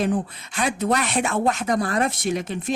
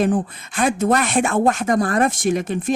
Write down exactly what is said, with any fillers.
كانوا حد واحد او واحده معرفش، لكن في